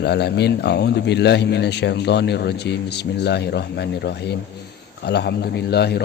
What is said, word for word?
Alamin. A'udzu billahi minasyaitonir rajim. Bismillahirrahmanirrahim. Alhamdulillahi